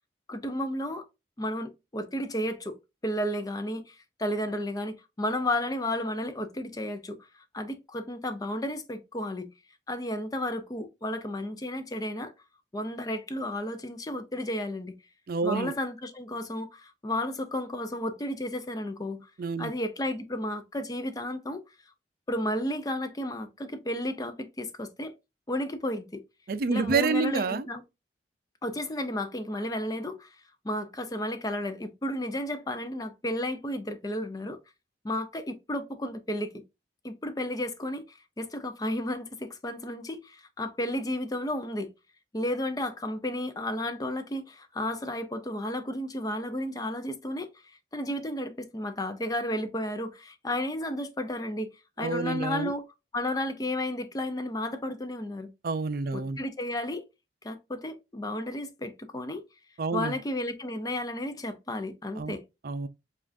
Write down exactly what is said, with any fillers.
కుటుంబంలో మనం ఒత్తిడి చేయొచ్చు. పిల్లల్ని గానీ, తల్లిదండ్రుల్ని గానీ, మనం వాళ్ళని, వాళ్ళు మనల్ని ఒత్తిడి చేయొచ్చు. అది కొంత బౌండరీస్ పెట్టుకోవాలి. అది ఎంతవరకు వాళ్ళకి మంచైనా, చెడైనా వంద రెట్లు ఆలోచించి ఒత్తిడి చేయాలండి. వాళ్ళ అవునండి. సంతోషం కోసం, వాళ్ళ సుఖం కోసం ఒత్తిడి చేసేసారనుకో, అవును. అది ఎట్లా అయిద్ది ఇప్పుడు మా అక్క జీవితాంతం ఇప్పుడు మళ్ళీ గనక మా అక్కకి పెళ్లి టాపిక్ తీసుకొస్తే వణికిపోయిద్ది. అయితే ఇలా మూడు విడిపోయారండి నెలలు ఇంకా? ఎంత వచ్చేసిందండి మా అక్క. ఇంక మళ్ళీ వెళ్ళలేదు. మా అక్క అసలు మళ్ళీ కలవలేదు. ఇప్పుడు నిజం చెప్పాలంటే నాకు పెళ్లయిపోయి ఇద్దరు పిల్లలున్నారు. మా అక్క ఇప్పుడు ఒప్పుకుంది పెళ్ళికి. ఇప్పుడు పెళ్లి చేసుకొని జస్ట్ ఒక ఐదు మంత్స్, ఆరు మంత్స్ నుంచి ఆ పెళ్లి జీవితంలో ఉంది. లేదు అంటే ఆ కంపెనీ అలాంటోళ్ళకి ఆసరా అయిపోతూ వాళ్ళ గురించి, వాళ్ళ గురించి ఆలోచిస్తూనే తన జీవితం గడిపేస్తుంది. మా తాతయ్య గారు వెళ్ళిపోయారు. ఆయనేం సంతోషపడ్డారండి. ఆయన అవునండి. అవును. ఉన్నన్నాళ్ళు మనవరాలికి ఏమైంది, ఇట్లా అయిందని బాధపడుతూనే ఉన్నారు. అవునండి. అవును. ఒత్తిడి చేయాలి. కాకపోతే బౌండరీస్ పెట్టుకొని అవునండి. వాళ్ళకి వీళ్ళకి నిర్ణయాలనేవి చెప్పాలి అంతే. అవును. అవును.